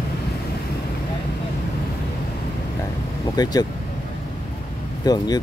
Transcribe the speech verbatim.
Đấy, một cái trực tưởng như